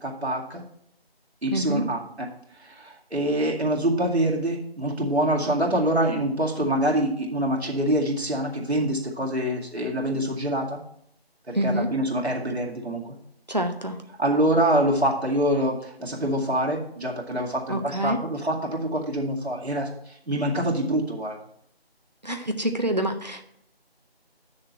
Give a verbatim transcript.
K H Y A. eh. E è una zuppa verde molto buona. Sono andato allora in un posto, magari in una macelleria egiziana che vende queste cose e la vende surgelata, perché alla Mhm. fine sono erbe verdi comunque. Certo. Allora l'ho fatta, io la sapevo fare, già perché l'avevo fatta in Ok. passato, l'ho fatta proprio qualche giorno fa. Era, mi mancava di brutto, guarda. Ci credo, ma